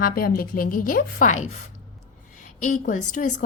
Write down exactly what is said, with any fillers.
यहाँ पे हम लिख लेंगे ये फाइव इक्वल्स टू इसको